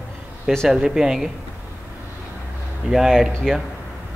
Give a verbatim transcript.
फिर सैलरी पे आएंगे, यहाँ ऐड किया,